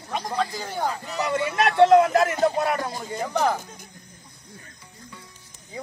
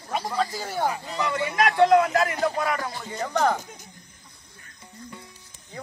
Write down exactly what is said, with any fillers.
அவர் என்ன சொல்ல வந்தாரு இந்த போராட்டம் உங்களுக்கு?